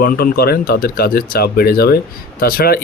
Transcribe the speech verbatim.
বন্টন করেন তাদের কাজের চাপ বেড়ে যাবে। তাছাড়া